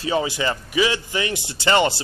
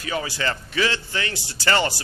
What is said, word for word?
You always have good things to tell us